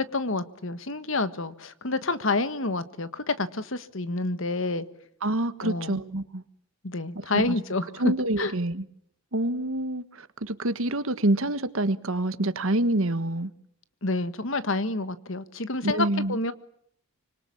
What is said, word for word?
했던 것 같아요. 신기하죠. 근데 참 다행인 것 같아요. 크게 다쳤을 수도 있는데 아 어 그렇죠. 네 맞아요, 맞아요. 다행이죠. 그 정도인 게 어 그래도 그 뒤로도 괜찮으셨다니까 진짜 다행이네요. 네 정말 다행인 것 같아요. 지금 생각해 네. 보면